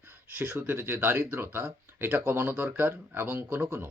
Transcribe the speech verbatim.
শিশুদের যে দারিদ্রতা এটা কমানো দরকার এবং কোনো কোনো